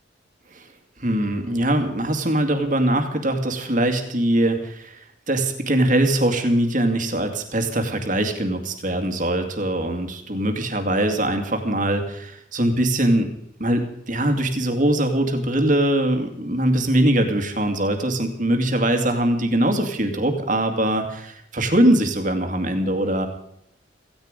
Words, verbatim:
Hm, ja, hast du mal darüber nachgedacht, dass vielleicht die dass generell Social Media nicht so als bester Vergleich genutzt werden sollte und du möglicherweise einfach mal so 'n bisschen mal, ja, durch diese rosarote Brille mal 'n bisschen weniger durchschauen solltest und möglicherweise haben die genauso viel Druck, aber verschulden sich sogar noch am Ende oder